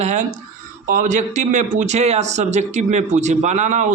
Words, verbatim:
है ऑब्जेक्टिव में पूछे या सब्जेक्टिव में पूछे, बनाना